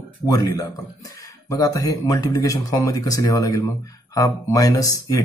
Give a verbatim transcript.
वर लिहिलं आपण. मग आता हे मल्टिप्लिकेशन फॉर्म मध्ये कसं लिहावं लागेल, मग हा मायनस एट